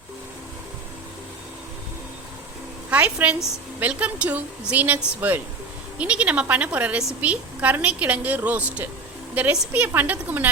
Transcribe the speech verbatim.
Hi friends, welcome to ஜீனத்ஸ் world. இன்றைக்கி நம்ம பண்ண போகிற ரெசிபி கருணைக்கிழங்கு ரோஸ்ட். இந்த ரெசிபியை பண்ணுறதுக்கு முன்னாடி